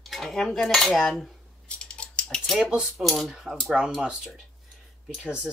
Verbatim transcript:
I am going to add a tablespoon of ground mustard because this